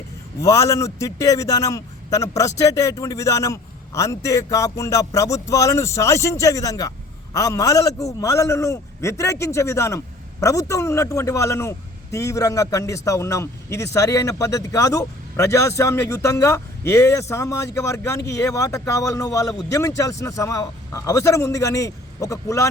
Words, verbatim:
వాళ్ళను తిట్టే విధానం, తను ఫ్రస్ట్రేట్ అయ్యేటువంటి విధానం, అంతేకాకుండా ప్రభుత్వాలను శాసించే విధంగా ఆ మాలలకు మాలలను వ్యతిరేకించే విధానం, ప్రభుత్వం ఉన్నటువంటి వాళ్ళను తీవ్రంగా ఖండిస్తూ ఉన్నాం. ఇది సరి అయిన పద్ధతి కాదు. ప్రజాస్వామ్యయుతంగా ఏ ఏ సామాజిక వర్గానికి ఏ వాట కావాలనో వాళ్ళు ఉద్యమించాల్సిన సమా అవసరం ఉంది. కానీ ఒక కులాన్ని